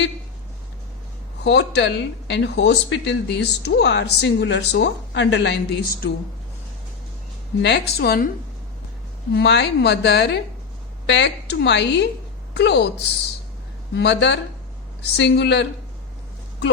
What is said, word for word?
hotel and hospital, these two are singular, so underline these two. Next one, my mother packed my clothes. Mother singular,